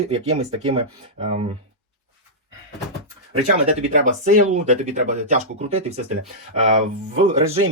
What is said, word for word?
якимись такими ем, речами, де тобі треба силу, де тобі треба тяжко крутити і все остальне. Е, в режимі